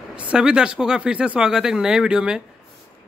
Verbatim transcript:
सभी दर्शकों का फिर से स्वागत है एक नए वीडियो में।